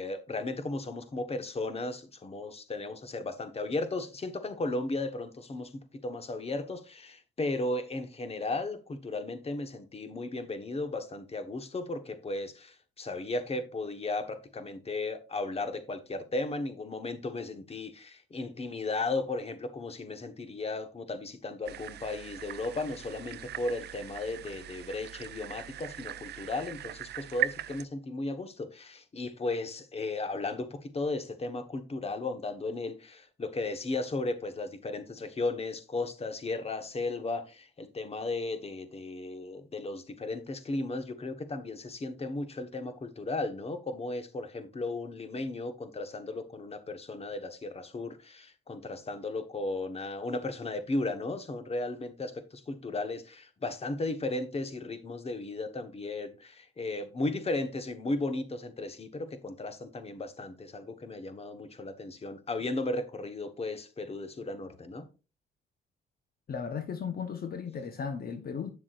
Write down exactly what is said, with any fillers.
Eh, realmente como somos como personas, somos, tenemos a ser bastante abiertos. Siento que en Colombia de pronto somos un poquito más abiertos, pero en general, culturalmente me sentí muy bienvenido, bastante a gusto, porque pues sabía que podía prácticamente hablar de cualquier tema. En ningún momento me sentí intimidado, por ejemplo, como si me sentiría como tal visitando algún país de Europa, no solamente por el tema de, de, de brecha idiomática, sino cultural. Entonces, pues puedo decir que me sentí muy a gusto. Y pues eh, hablando un poquito de este tema cultural o ahondando en él, lo que decía sobre pues las diferentes regiones, costa, sierra, selva, el tema de, de, de, de los diferentes climas, yo creo que también se siente mucho el tema cultural, ¿no? Cómo es, por ejemplo, un limeño contrastándolo con una persona de la Sierra Sur, contrastándolo con una, una persona de Piura, ¿no? Son realmente aspectos culturales bastante diferentes y ritmos de vida también eh, muy diferentes y muy bonitos entre sí, pero que contrastan también bastante. Es algo que me ha llamado mucho la atención, habiéndome recorrido pues Perú de sur a norte, ¿no? La verdad es que es un punto súper interesante. El Perú